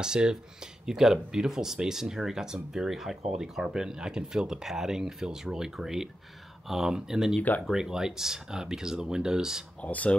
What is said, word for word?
Massive. You've got a beautiful space in here. You got some very high quality carpet. I can feel the padding, feels really great. Um, and then you've got great lights uh, because of the windows also.